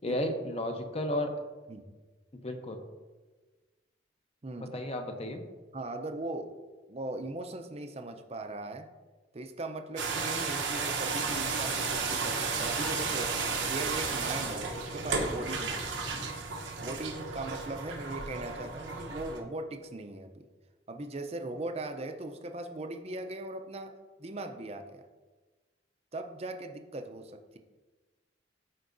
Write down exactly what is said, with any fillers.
AI logical और बिल्कुल। हम्म। बताइए, आप बताइए। हाँ, अगर वो वो इमोशंस नहीं समझ पा रहा है, तो इसका मतलब ये नहीं है कि वो कभी भी इंसान को कुछ भी कर सकता है। अभी तो देखो, ये एक माइंड है, उसके पास बॉडी नहीं है। बॉडी का मतलब है, मैं ये कहना चाहता हूँ कि वो रोबोटिक्स नहीं है अभी। अभी जैसे रोबोट आ गए तो उसके पास बॉडी भी आ गई और अपना दिमाग भी आ गया, तब जाके दिक्कत हो सकती है।